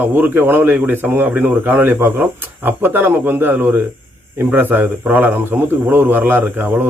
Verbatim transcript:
ஊருக்கு உணவு விளையக்கூடிய சமூகம் அப்படின்னு ஒரு காணொலியை பார்க்குறோம். அப்போ தான் நமக்கு வந்து அதில் ஒரு இம்ப்ரெஸ் ஆகுது. பரவாயில்ல, நம்ம சமூகத்துக்கு இவ்வளோ ஒரு வரலாறு இருக்கா, அவ்வளோ